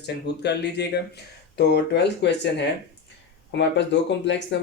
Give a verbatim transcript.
Question खुद कर लीजिएगा। तो ट्वेल्थ क्वेश्चन है, हमारे पास दो कॉम्प्लेक्स नंबर